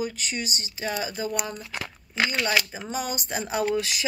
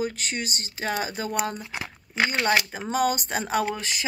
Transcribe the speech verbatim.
will choose the, the one you like the most, and I will show